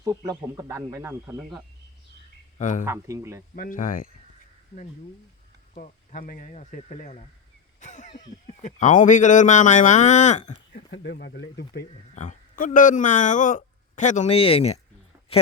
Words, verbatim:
ปุ๊บแล้วผมก็ดันไปนั่นคนนึงก็ข้ามทิ้งไปเลยมันใช่นั่นอยู่ก็ทำยังไงก็เสร็จไปแล้วล่ะเอาพี่ก็เดินมาใหม่มาเดินมาก็เละตุ้มเป๊ะเอาก็เดินมาก็แค่ตรงนี้เองเนี่ย